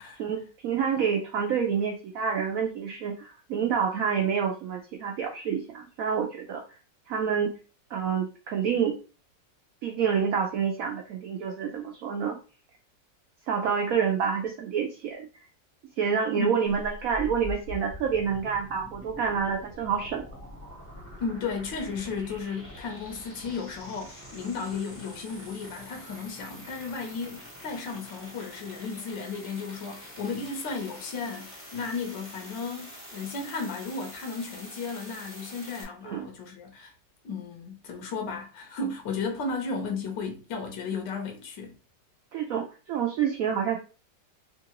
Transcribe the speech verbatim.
平平摊给团队里面其他人。问题是领导他也没有什么其他表示一下，虽然我觉得他们嗯、呃、肯定，毕竟领导心里想的肯定就是怎么说呢，少招一个人吧，就省点钱。先让你，如果你们能干，如果你们显得特别能干，把活都干完了，他正好省了。嗯，对，确实是，就是看公司，其实有时候领导也有有心无力吧，他可能想，但是万一再上层或者是人力资源那边就是说我们预算有限，那那个反正嗯先看吧，如果他能全接了，那就先这样吧，我就是嗯怎么说吧，我觉得碰到这种问题会让我觉得有点委屈。这种这种事情好像